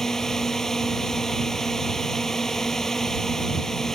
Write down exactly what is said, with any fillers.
(no speech)